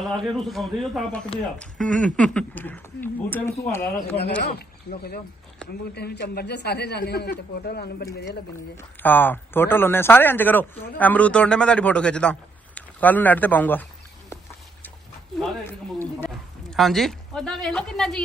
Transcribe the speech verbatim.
ਲਾ ਕੇ ਇਹਨੂੰ ਸੁਕਾਉਂਦੇ ਤਾਂ ਪੱਕਦੇ ਆ ਬੂਟੇ ਨੂੰ ਸੁਹਾਣਾ ਦਾ ਸੁਕਾਉਂਦੇ ਲੋਕ ਜੋ ਬੂਟੇ ਨੂੰ ਚੰਬਰ ਜੇ ਸਾਰੇ ਜਾਣੇ ਤੇ ਫੋਟੋ ਲਾਉਣ ਬੜੀ ਵਧੀਆ ਲੱਗਣੀ ਜੇ ਹਾਂ ਫੋਟੋ ਲਾਉਣੇ ਸਾਰੇ ਇੰਜ ਕਰੋ ਅਮਰੂਦ ਤੋੜਨੇ ਮੈਂ ਤੁਹਾਡੀ ਫੋਟੋ ਖਿੱਚਦਾ ਕੱਲ ਨੂੰ ਨੈਟ ਤੇ ਪਾਉਂਗਾ ਸਾਰੇ ਇੱਕ ਅਮਰੂਦ ਹਾਂਜੀ ਉਹਦਾ ਵੇਖ ਲਓ ਕਿੰਨਾ ਜੀ